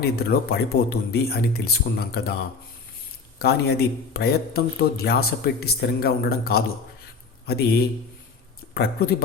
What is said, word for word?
నిద్రలో పడిపోతుంది అని తెలుసుకున్నాం కదా. కానీ అది ప్రయత్నంతో ధ్యాస పెట్టి స్థిరంగా ఉండడం కాదు. అది ప్రకృతి